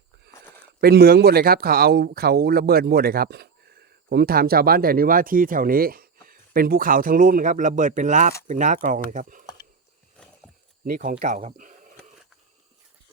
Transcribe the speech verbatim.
เป็นเหมืองหมดเลยครับเขาเอาเขาระเบิดหมดเลยครับผมถามชาวบ้านแถวนี้ว่าที่แถวนี้เป็นภูเขาทั้งรูนะครับระเบิดเป็นลาบเป็นหน้ากลองเลยครับนี่ของเก่าครับ